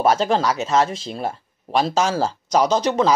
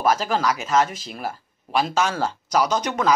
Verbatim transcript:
把这个拿给他就行了。完蛋了，找到就不拿。